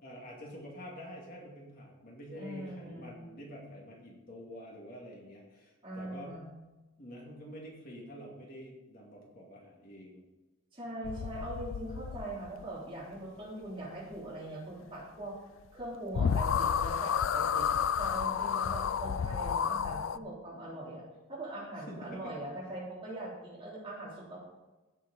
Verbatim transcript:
อาจจะสุขภาพได้ใช่มันเป็นผักมันไม่ใช่ไขมันที่แบบไขมันอิ่มตัวหรือว่าอะไรอย่างเงี้ยแต่ก็นะมันก็ไม่ได้คลีนถ้าเราไม่ได้นำมาประกอบอาหารเองใช่ใช่เอาจริงๆเข้าใจค่ะถ้าเกิดอยากให้ลดต้นทุนอยากให้ถูกอะไรเงี้ยคุณตัดพวกเครื่องปรุงออกไปสิแต่จริงๆแล้วคนไทยแบบพวกความอร่อยอะถ้าเกิดอาหารอร่อยอะใครๆเขาก็อยากกินเอออาหารสุข